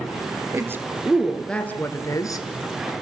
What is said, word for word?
It's, ooh, that's what it is.